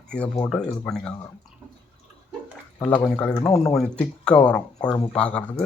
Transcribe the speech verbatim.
இதை போட்டு இது பண்ணிக்கோங்க. நல்லா கொஞ்சம் கலக்கணும். இன்னும் கொஞ்சம் திக்காக வரும் குழம்பு பார்க்குறதுக்கு.